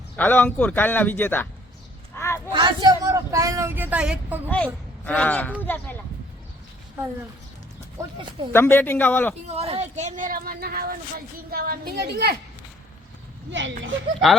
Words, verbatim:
હાલો અંકુર કાલના વિજેતા હાશે મારો કાલનો વિજેતા એક પગ ઉપર હા તું જા પહેલા હાલો તમ બેટિંગ આવાલો કેમેરામાં ના આવવાનું ખાલી ટીંગાવાનું ટીંગા ટીંગા